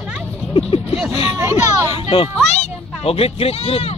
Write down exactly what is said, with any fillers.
Oh. Oh, greet, greet, greet.